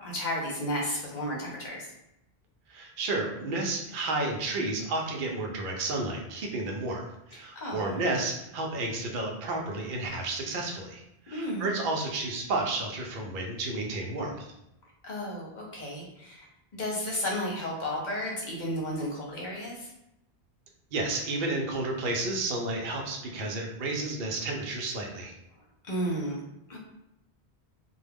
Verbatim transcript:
Watch how are these nests with warmer temperatures? Nests high in trees often get more direct sunlight, keeping them warm. Warm Oh, nests help eggs develop properly and hatch successfully. hmm. Birds also choose spot shelter from wind to maintain warmth. Oh, okay. Does the sunlight help all birds, even the ones in cold areas? Yes, even in colder places, sunlight helps because it raises nest temperature slightly. Mm.